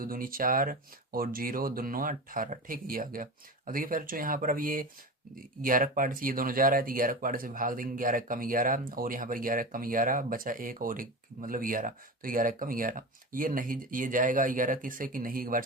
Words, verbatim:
दो दूनी चार और जीरो दोनों अट्ठारह, ठीक है ये आ गया। अब देखिए फिर जो यहाँ पर अब ये ग्यारह पार्ट से ये दोनों जा रहा है तो ग्यारह पार्ट से भाग देंगे, ग्यारह कम ग्यारह और यहाँ पर ग्यारह कम ग्यारह बचा एक और एक मतलब ग्यारह, तो ग्यारह कम ग्यारह ये नहीं ये जाएगा ग्यारह किससे कि नहीं एक बार